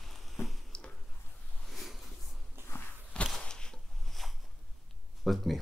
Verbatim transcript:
Let me